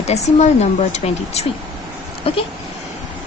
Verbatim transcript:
decimal number twenty-three. Okay,